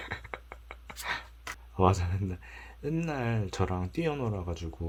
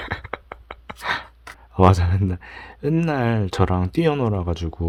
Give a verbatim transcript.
맞아, 맨날 맨날 저랑 뛰어놀아 가지고